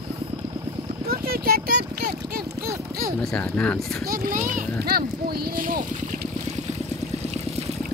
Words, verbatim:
มาสาดน้ำน้ำปุ๋ยเลยลูก